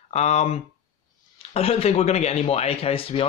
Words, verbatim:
Um, I don't think we're going to get any more A Ks, to be